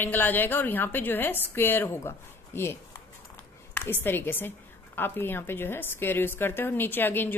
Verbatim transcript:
Angle आ जाएगा और यहाँ पे जो है स्क्वायर होगा, ये इस तरीके से आप यहाँ पे जो है स्क्वायर यूज करते हो। नीचे अगेन